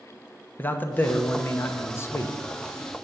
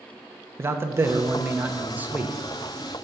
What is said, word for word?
Without the bitter one may not know the sweet.